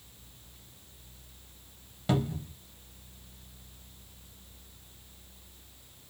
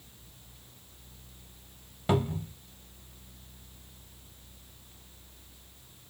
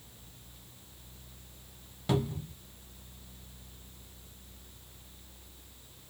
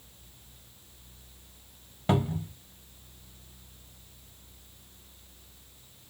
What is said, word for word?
(no speech)